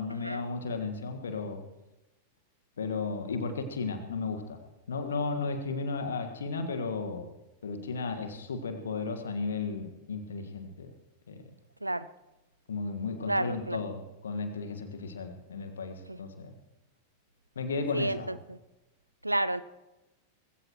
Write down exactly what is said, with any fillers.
no me llama mucho la atención, pero, pero... ¿Y por qué China? No me gusta. No, no, no discrimino a China, pero, pero China es súper poderosa a nivel inteligente. Eh, claro. Como que muy controlan claro. todo con la inteligencia artificial en el país. Entonces, me quedé con sí. esa. Claro.